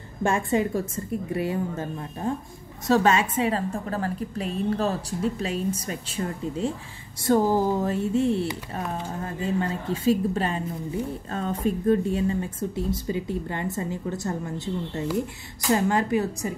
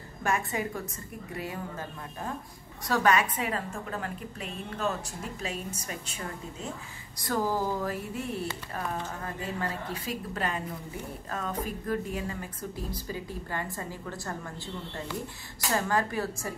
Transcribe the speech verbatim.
Back సైడ్కి వచ్చేసరికి grey ఉందన్నమాట. సో బ్యాక్ సైడ్ అంతా కూడా మనకి ప్లెయిన్గా వచ్చింది, ప్లెయిన్ స్వెట్ షర్ట్ ఇది. సో ఇది అదే మనకి ఫిగ్ బ్రాండ్ నుండి, ఫిగ్, డిఎన్ఎంఎక్స్, టీమ్ స్పిరిట్ ఈ బ్రాండ్స్ అన్నీ కూడా చాలా మంచిగా ఉంటాయి. సో ఎంఆర్పి వచ్చేసరికి